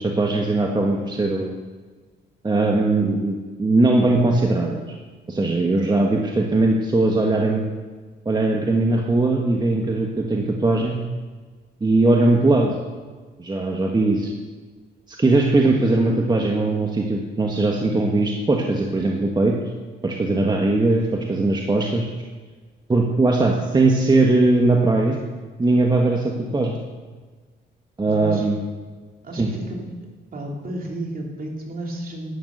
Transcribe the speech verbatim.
tatuagens em pele por ser um, não bem consideradas. Ou seja, eu já vi perfeitamente pessoas olharem, olharem para mim na rua e veem que eu tenho tatuagem e olham-me de lado. Já, já vi isso. Se quiseres, por exemplo, fazer uma tatuagem num, num sítio que não seja assim tão visto, podes fazer, por exemplo, no peito, podes fazer na barriga, podes fazer nas costas, porque lá está, sem ser na praia, ninguém vai ver essa tatuagem. Um, sim. Acho que, pá, barriga, peito, mas acho que seja